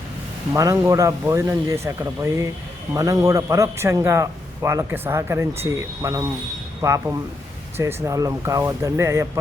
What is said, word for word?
మనం కూడా భోజనం చేసి అక్కడ పోయి మనం కూడా పరోక్షంగా వాళ్ళకి సహకరించి మనం పాపం చేసిన వాళ్ళం కావద్దండి. అయ్యప్ప